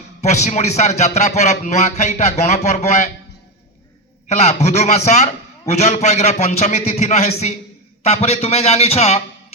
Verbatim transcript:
पश्चिम ओडिशार यात्रा पर्व नुआखाईटा गणपर्व है। भूदो मासर उजल पैग्र पंचमी तिथि न हेसी। तापरे तुमे जानिछ